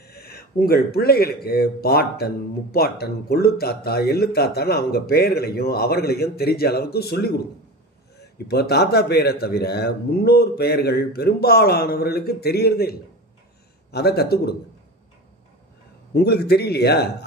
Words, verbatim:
உங்கள் பிள்ளைகளுக்கு பாட்டன், முப்பாட்டன், கொள்ளுத்தாத்தா, எள்ளுத்தாத்தான்னு அவங்க பெயர்களையும் அவர்களையும் தெரிஞ்ச அளவுக்கு சொல்லிக் கொடுங்க. இப்போ தாத்தா பெயரை தவிர முன்னோர் பெயர்கள் பெரும்பாலானவர்களுக்கு தெரியறதே இல்லை. அதை கற்றுக் கொடுங்க. உங்களுக்கு தெரியலையா?